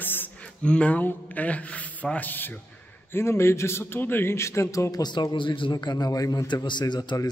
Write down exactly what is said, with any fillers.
não é fácil. E no meio disso tudo a gente tentou postar alguns vídeos no canal aí, manter vocês atualizados.